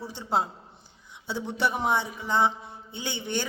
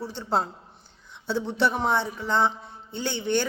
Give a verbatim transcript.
கொடுத்துருப்பாங்க. அது புத்தகமாக இருக்கலாம், இல்லை வேறு